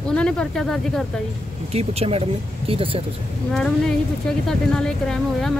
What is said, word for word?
उन्होंने पर्चा दर्ज करता जी। की पूछा मैडम ने, की दस्सिया तुसीं? मैडम ने यही पूछा कि तुहाडे नाल इह क्राइम होया।